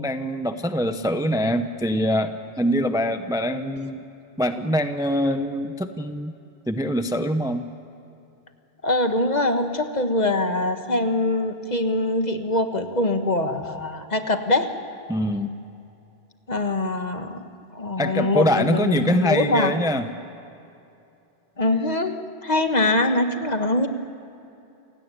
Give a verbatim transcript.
Đang đọc sách về lịch sử nè, thì à, hình như là bà bà đang bà cũng đang ờ, thích tìm hiểu lịch sử đúng không? Ờ đúng rồi, hôm trước tôi vừa xem phim Vị vua cuối cùng của Ai Cập đấy. Ừ. Ờ, Ai Cập cổ một đại nó có nhiều cái hay múa ghê bà. nha. Ừ hứ, hay mà, nói chung là nó